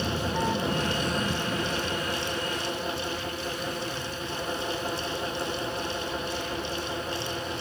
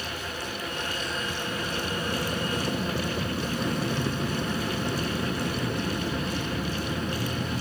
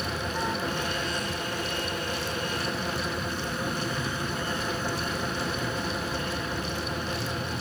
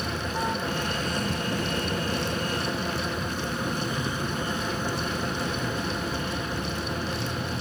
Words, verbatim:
(no speech)